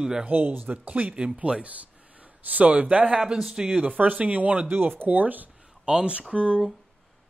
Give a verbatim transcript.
that holds the cleat in place. So if that happens to you, the first thing you want to do, of course, unscrew